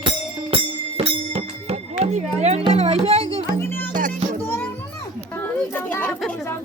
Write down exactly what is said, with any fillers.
डेढ़ वाला वैसे